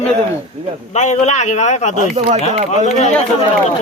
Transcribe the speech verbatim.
ভাই এগুলো আগে ভাবে কত